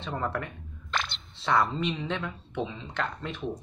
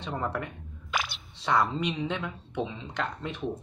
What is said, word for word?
ใช่ประมาณตอนนี้สามมิลได้ไหมผมกะไม่ถูก